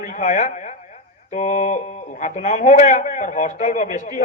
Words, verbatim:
लिखाया तो वहां तो नाम हो गया, पर हॉस्टल व बेस्टी